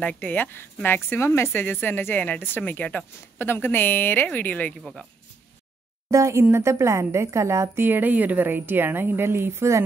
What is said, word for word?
Contact ചെയ്യുക. Maximum messages തന്നെ ചെയ്യാനായിട്ട് ശ്രമിക്കുക കേട്ടോ. അപ്പോൾ നമുക്ക് നേരെ വീഡിയോയിലേക്ക് പോകാം. ഇതാ ഇന്നത്തെ പ്ലാന്റ് കലാത്തിയുടെ ഈ ഒരു വെറൈറ്റിയാണ്. ഇതിൻ്റെ ലീഫ് തന്നെ